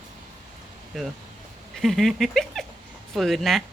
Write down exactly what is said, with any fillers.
เออ ฝืนนะ